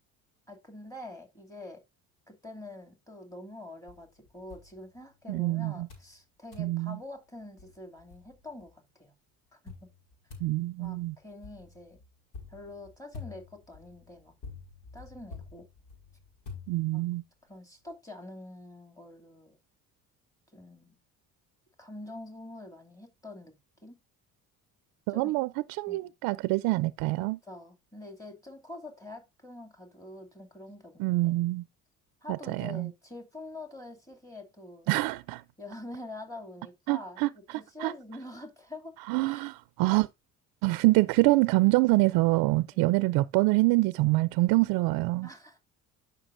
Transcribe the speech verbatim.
아, 근데 이제 그때는 또 너무 어려가지고 지금 음, 생각해보면 되게 음, 바보 같은 짓을 많이 했던 것 같아요. 막 음, 괜히 이제 별로 짜증 낼 것도 아닌데 막 짜증 내고 막 음, 그런 시덥지 않은 걸로 좀 감정 소모를 많이 했던 느낌? 좀 그건 뭐 네, 사춘기니까 그러지 않을까요? 그쵸. 근데 이제 좀 커서 대학교만 가도 좀 그런 게 없는데 음, 하도 맞아요. 이제 질풍노도의 시기에 또 연애를 하다 보니까 이렇게 심해지는 것 같아요. 아, 근데 그런 감정선에서 연애를 몇 번을 했는지 정말 존경스러워요.